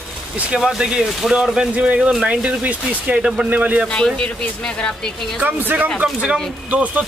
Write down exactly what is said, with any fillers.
इसके बाद देखिए थोड़े और फैंसी में तो नाइन्टी रुपीज पीस की आइटम पड़ने वाली है आपको। नाइन्टी रुपीज में अगर आप देखेंगे कम से कम कम से कम दोस्तों